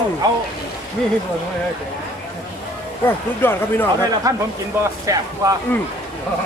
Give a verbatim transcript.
เอามีเหตุผลไหมก็สุดยอดครับพี่น้องเอาในละพันผมกินบ่แซ่บกว่า